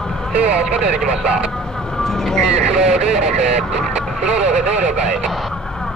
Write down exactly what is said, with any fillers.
は足元へできました。スローで OK。スローで OK。了解。